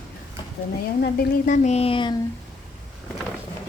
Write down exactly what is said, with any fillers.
Ito na yung nabili namin.